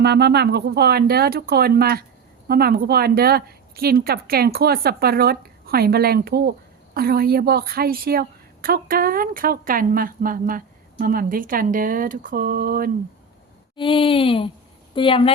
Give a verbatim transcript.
มามาหม่ำกับครูพรเด้อทุกคนมามาหม่ำกับครูพรเด้อกินกับแกงคั่วสับปะรดหอยแมลงภู่อร่อยอย่าบอกใครเชียวเข้ากันเข้ากันมามามามาหม่ำด้วยกันเด้อทุกคนนี่เตรียมแล้ว